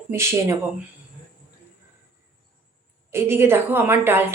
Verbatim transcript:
মিশিয়ে নেব। এইদিকে দেখো আমার ডালটা